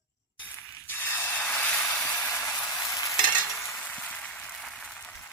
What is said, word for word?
(no speech)